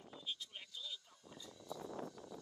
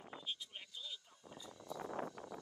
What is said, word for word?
你出来总有办法。